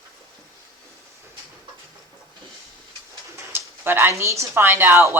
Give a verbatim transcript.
But I need to find out what